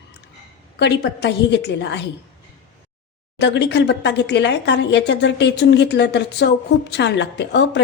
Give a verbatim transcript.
कढीपत्ताही घेतलेला आहे. दगडी खलबत्ता घेतलेला आहे कारण याच्यात जर टेचून घेतलं तर चव खूप छान लागते. अप्र